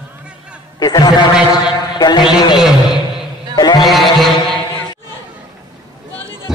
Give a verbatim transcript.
तीसरा मैच खेलने के लिए